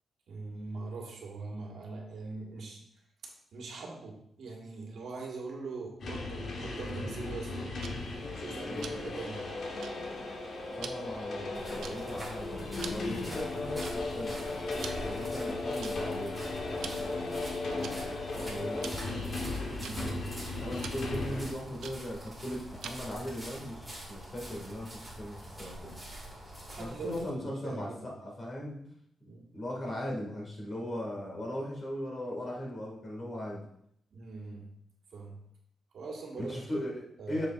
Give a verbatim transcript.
ما اعرفش والله، ما انا يعني مش مش حابه، يعني اللي هو عايز اقول له بطل بطل تمثيل يا اسطى، شوف اي حاجه تانية. فانا ما بقيت احمد برضه والمشكله ان انا اصلا يعني مثلا افلام متعود يعني انا كل فيلم يجي لوحده كده كبطولة محمد علي دلوقتي مش مش فاكر ان انا كنت فيلم شفتها كده. انا كنت مثلا مسلسل مع السقا فاهم، اللي هو كان عادي، ما كانش اللي هو ولا وحش قوي ولا ولا حلو قوي، كان اللي هو عادي. امم فاهم. هو اصلا انت بقول لك شفت ايه؟